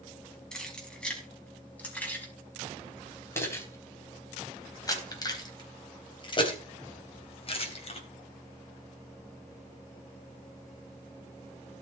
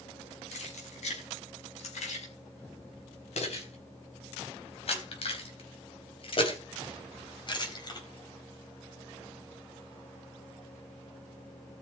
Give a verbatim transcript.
(no speech)